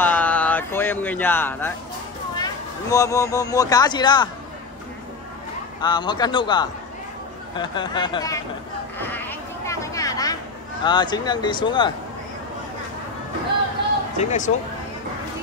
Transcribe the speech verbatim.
À, cô em người nhà đấy. Mua mua mua mua cá gì đó? À, mua cá nục à? À, anh chính đang ở nhà đó. À, chính đang đi xuống à? Chính đang xuống.